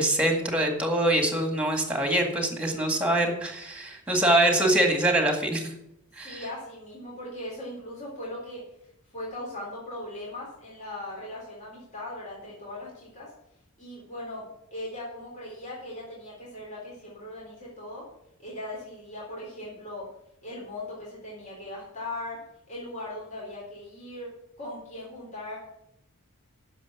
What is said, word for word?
centro de todo y eso no está bien, pues es no saber, no saber socializar a la fin. Sí, así mismo, porque eso incluso fue lo que fue causando problemas en la relación de amistad, ¿verdad? Entre todas las chicas. Y bueno, ella como creía que ella tenía que ser la que siempre organice todo, ella decidía, por ejemplo, el monto que se tenía que gastar, el lugar donde había que ir, con quién juntar.